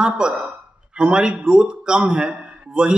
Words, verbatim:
यहाँ पर हमारी ग्रोथ कम है, वहीं